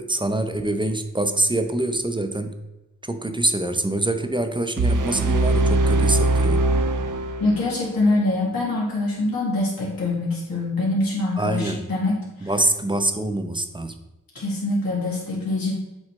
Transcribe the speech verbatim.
sana ebeveyn baskısı yapılıyorsa zaten çok kötü hissedersin. Özellikle bir arkadaşın yapması gibi var ya, çok kötü hissettiriyor. Ya gerçekten öyle ya. Ben arkadaşımdan destek görmek istiyorum. Benim için arkadaşlık Aynen. demek Baskı baskı olmaması lazım. kesinlikle destekleyici